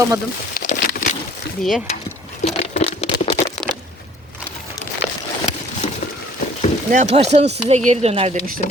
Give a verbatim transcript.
Alamadım diye. Ne yaparsanız size geri döner demiştim.